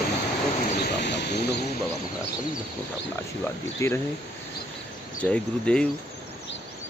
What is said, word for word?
मनोकामना पूर्ण हो। बाबा महाराज सभी भक्तों का अपना आशीर्वाद देते रहें। जय गुरुदेव।